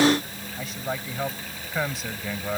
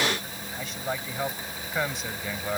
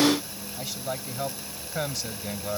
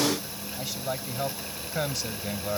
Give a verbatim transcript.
I should like to help come, said Danglars.